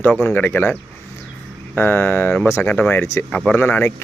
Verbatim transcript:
Token கிடைக்கல. ரொம்ப சங்கடமாயிருச்சு. அப்புறம் தான் நானே